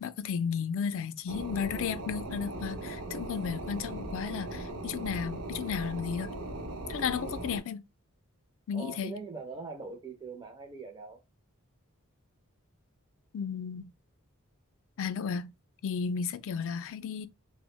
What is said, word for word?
bạn có thể nghỉ ngơi giải trí và nó đẹp được là được mà, chứ không cần phải quan trọng quá là đi chỗ nào đi chỗ nào làm gì đâu, chỗ nào nó cũng có cái đẹp em, mình nghĩ Ồ, thế thế. nếu như bạn ở Hà Nội thì thường bạn hay đi ở đâu? Ừm, Hà Nội à, thì mình sẽ kiểu là hay đi